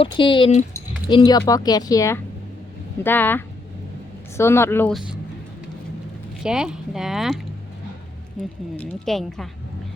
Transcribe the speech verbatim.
key in in your pocket here. Da, so not loose. Okay, da. เก่งค่ะ